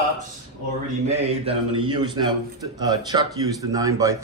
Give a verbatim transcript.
already made that I'm going to use now. Uh, Chuck used the nine by